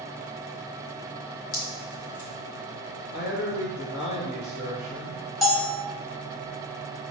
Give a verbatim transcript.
I utterly deny the assertion.